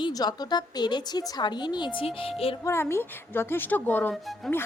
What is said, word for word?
যতটা পেরেছি ছাড়িয়ে নিয়েছি। এরপর আমি যথেষ্ট গরম আমি